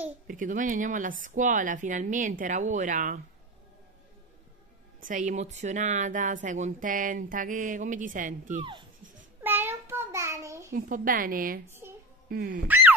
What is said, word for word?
Perché domani andiamo alla scuola, finalmente, era ora. Sei emozionata, sei contenta, che, come ti senti? Bene, un po' bene. Un po' bene? Sì. Mm.